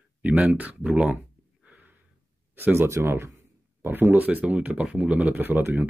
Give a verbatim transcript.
Piment brulant. Senzațional. Parfumul ăsta este unul dintre parfumurile mele preferate din